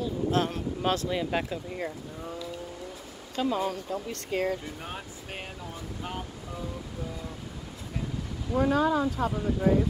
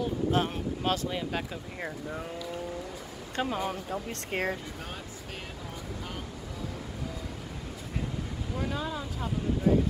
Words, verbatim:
um, mausoleum back over here. No. Come on, don't be scared. Do not stand on top of the... We're not on top of the grave.